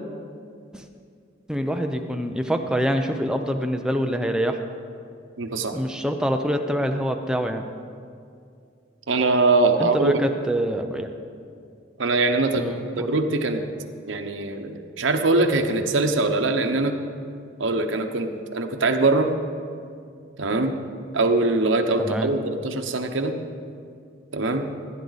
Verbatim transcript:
لازم الواحد يكون يفكر يعني يشوف ايه الافضل بالنسبه له واللي هيريحه. انت صح. مش شرط على طول يتبع الهوى بتاعه يعني. انا انت بقى اقول كانت يعني انا يعني انا تج- قول. تجربتي كانت يعني مش عارف اقول لك هي كانت سلسه ولا لا، لان انا اقول لك انا كنت انا كنت عايش بره. تمام. اول لغايه اول اول تمام. تلتاشر سنه كده. تمام.